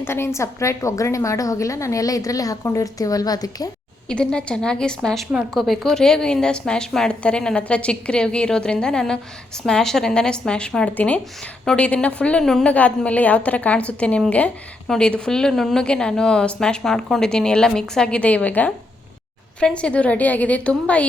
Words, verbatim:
ಅಂತ ಏನು ಸಪ್ರೇಟ್ ಒಗ್ಗರಣೆ ಮಾಡೋ ಹೋಗಿಲ್ಲ, ನಾನು ಎಲ್ಲ ಇದರಲ್ಲೇ ಹಾಕ್ಕೊಂಡಿರ್ತೀವಲ್ವ ಅದಕ್ಕೆ. ಇದನ್ನು ಚೆನ್ನಾಗಿ ಸ್ಮ್ಯಾಶ್ ಮಾಡ್ಕೋಬೇಕು. ರೇವಿಯಿಂದ ಸ್ಮ್ಯಾಶ್ ಮಾಡ್ತಾರೆ, ನನ್ನ ಹತ್ರ ಚಿಕ್ಕ ರೇವಿಗೆ ಇರೋದ್ರಿಂದ ನಾನು ಸ್ಮ್ಯಾಶರಿಂದನೇ ಸ್ಮ್ಯಾಶ್ ಮಾಡ್ತೀನಿ. ನೋಡಿ ಇದನ್ನು ಫುಲ್ಲು ನುಣ್ಣಗಾದ್ಮೇಲೆ ಯಾವ ಥರ ಕಾಣಿಸುತ್ತೆ ನಿಮಗೆ ನೋಡಿ. ಇದು ಫುಲ್ಲು ನುಣ್ಣಗೆ ನಾನು ಸ್ಮ್ಯಾಶ್ ಮಾಡ್ಕೊಂಡಿದ್ದೀನಿ, ಎಲ್ಲ ಮಿಕ್ಸ್ ಆಗಿದೆ ಇವಾಗ. ಫ್ರೆಂಡ್ಸ್ ಇದು ರೆಡಿ ಆಗಿದೆ. ತುಂಬ